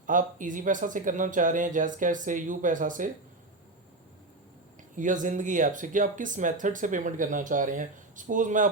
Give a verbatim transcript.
आप इजी पैसा से करना चाह रहे हैं, जैज़ कैश से, यू पैसा से या ज़िंदगी ऐप से, कि आप किस मेथड से पेमेंट करना चाह रहे हैं। सपोज़ मैं